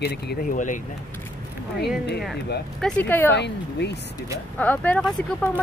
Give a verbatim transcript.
Nakikita, hiwalay na. Oh, yun hindi, nga. Diba? Kasi kayo, find ways, diba? Oo, pero kasi kapag